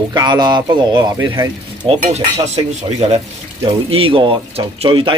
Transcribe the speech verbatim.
加啦，不過我話俾你聽，我煲成七星水嘅咧，由呢個就最低。